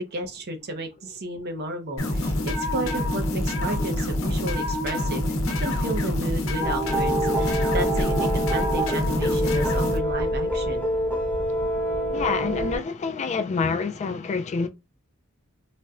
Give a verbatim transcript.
the gesture to make the scene memorable. It's part of what makes cartoons so visually expressive. You can feel the mood without words. That's a unique advantage animation has over live action. Yeah, and another thing I admire is how cartoon